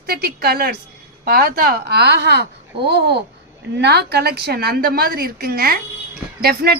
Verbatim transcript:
Aesthetic colours பார்த்தா ஆஹா ஓஹோ நான் கலெக்ஷன் அந்த மாதிரி இருக்குங்க. டெஃபினட்